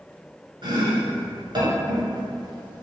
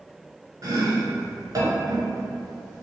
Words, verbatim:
(no speech)